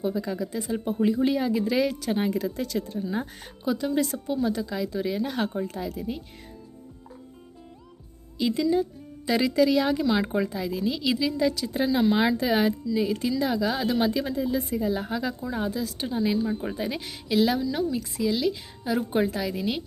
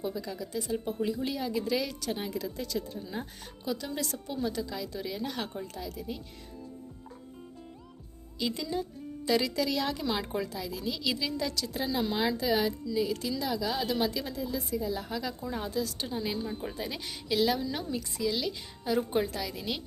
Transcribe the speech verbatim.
ಹಾಕೋಬೇಕಾಗತ್ತೆ. ಸ್ವಲ್ಪ ಹುಳಿ ಹುಳಿ ಆಗಿದ್ದರೆ ಚೆನ್ನಾಗಿರುತ್ತೆ ಚಿತ್ರಾನ್ನ. ಕೊತ್ತಂಬರಿ ಸೊಪ್ಪು ಮತ್ತು ಕಾಯಿ ತುರಿಯನ್ನು ಹಾಕ್ಕೊಳ್ತಾ ಇದ್ದೀನಿ. ಇದನ್ನು ತರಿತರಿಯಾಗಿ ಮಾಡ್ಕೊಳ್ತಾ ಇದ್ದೀನಿ. ಇದರಿಂದ ಚಿತ್ರಾನ್ನ ಮಾಡಿದ ತಿಂದಾಗ ಅದು ಮಧ್ಯ ಮಧ್ಯದಲ್ಲೂ ಸಿಗಲ್ಲ. ಹಾಗಾಗಿ ಕೂಡ ಆದಷ್ಟು ನಾನು ಏನು ಮಾಡ್ಕೊಳ್ತಾ ಇದ್ದೀನಿ, ಎಲ್ಲವನ್ನೂ ಮಿಕ್ಸಿಯಲ್ಲಿ ರುಬ್ಕೊಳ್ತಾ ಇದ್ದೀನಿ.